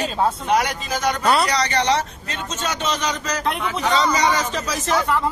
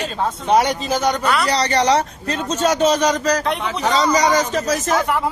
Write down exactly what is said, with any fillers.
साढ़े तीन हजार रूपए आ गया, फिर पूछा दो हजार रूपए आराम में आ रहा है उसके पैसे।